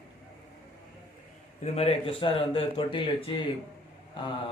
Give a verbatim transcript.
இது மாதிரி கிருஷ்ணர் வந்து தொட்டியில் வச்சு